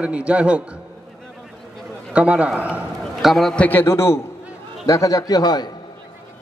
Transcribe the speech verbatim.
যাই হোক, Camara Camara থেকে ডুডু, দেখা যাক কি হয়।